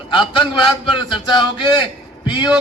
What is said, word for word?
आतंकवाद पर चर्चा होगी, पीओ